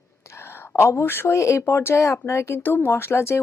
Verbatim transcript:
অবশ্যই এই পর্যায়ে আপনারা কিন্তু মশলা যে